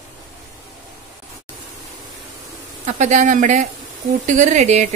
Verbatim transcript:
അപ്പൊ ഇതാ നമ്മുടെ കൂട്ടുകറി റെഡി ആയിട്ട്